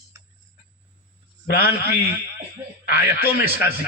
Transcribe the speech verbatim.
कुरान की आयतों में इसका